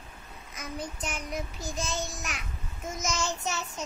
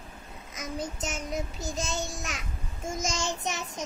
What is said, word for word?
आम्ही चाललो फिरायला तुला यायचं